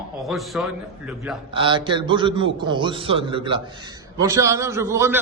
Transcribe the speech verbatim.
On ressonne le glas. Ah, quel beau jeu de mots, qu'on ressonne le glas. Bon, cher Alain, je vous remercie.